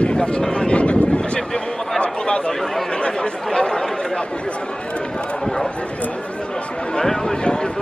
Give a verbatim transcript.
J'ai fait mon moment de combat.